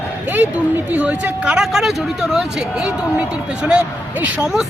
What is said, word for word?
এই দুর্নীতি হয়েছে, কারা কারা জড়িত রয়েছে এই দুর্নীতির পেছনে, এই সমস্ত